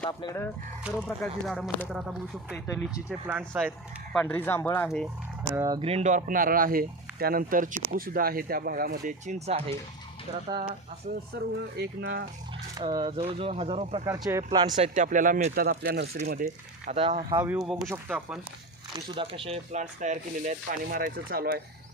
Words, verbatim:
तर आपल्याकडं सर्व प्रकारची झाडं म्हटलं तर आता बघू शकतो इथं लिचीचे प्लांट्स आहेत, पांढरी जांभळ आहे, ग्रीन डॉर्फ नारळ आहे, त्यानंतर चिक्कूसुद्धा आहे त्या भागामध्ये, चिंच आहे. तर आता असं सर्व एक ना जवळजवळ हजारो प्रकारचे प्लांट्स आहेत ते आपल्याला मिळतात आपल्या नर्सरीमध्ये. आता हा व्ह्यू बघू शकतो आपण, हे सुद्धा कसे प्लांट्स तयार केलेले आहेत, पाणी मारायचं चालू आहे.